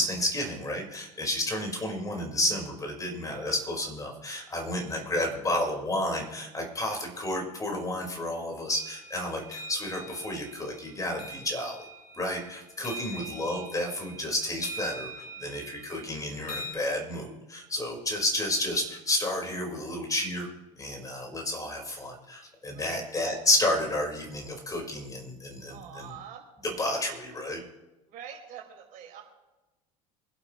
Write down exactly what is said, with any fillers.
Thanksgiving, right? And she's turning twenty-one in December, but it didn't matter. That's close enough. I went and I grabbed a bottle of wine. I popped the cork, poured a wine for all of us. And I'm like, sweetheart, before you cook, you gotta be jolly, right? Cooking with love, that food just tastes better than if you're cooking and you're in a bad mood. So just, just, just start here with a little cheer and uh, let's all have fun. And that, that started our evening of cooking and, and, and, and Aw. debauchery, right? Right? Definitely.